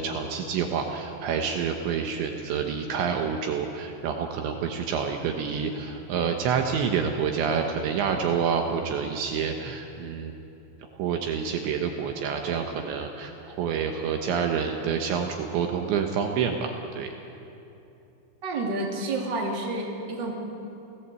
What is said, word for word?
长期计划，还是会选择离开欧洲，然后可能会去找一个离呃家近一点的国家，可能亚洲啊，或者一些嗯或者一些别的国家，这样可能会和家人的相处沟通更方便吧。对。那你的计划也是一个